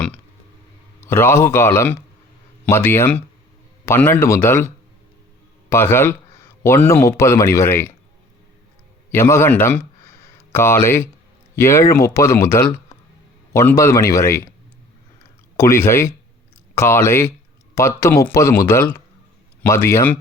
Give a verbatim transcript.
ராகு காலம் மதியம் பன்னெண்டு முதல் பகல் ஒன்று முப்பது மணி வரை. யமகண்டம் காலை ஏழு முப்பது முதல் ஒன்பது மணி வரை. குளிகை காலை பத்து முப்பது முதல் மதியம்